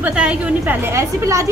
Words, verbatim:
बताया क्यों नहीं पहले, ऐसे पिला